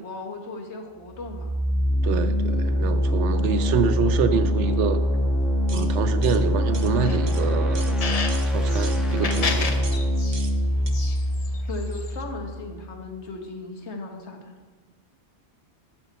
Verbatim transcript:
我会做一些活动嘛。对对，没有错。我们可以甚至说设定出一个呃堂食店里完全不卖的一个套餐，一个组合。对，就专门吸引他们就进行线上的下单。